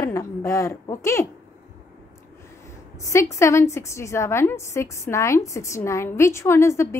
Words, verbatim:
number. Okay. six seven sixty-seven, six nine sixty-nine. Which one is the big